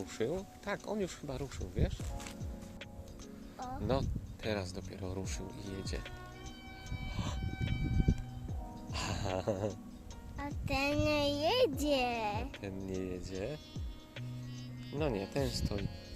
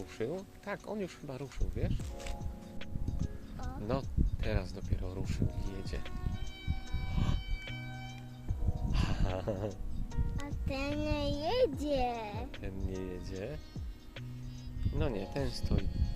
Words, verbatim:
Ruszył? Tak, on już chyba ruszył, wiesz? No, teraz dopiero ruszył i jedzie. A ten nie jedzie. A ten nie jedzie? No nie, ten stoi